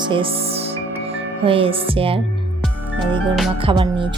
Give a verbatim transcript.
শেষ হয়ে এসছে আর এদিকে ওর মা খাবার নিয়ে